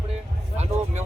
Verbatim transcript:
આપણે આનો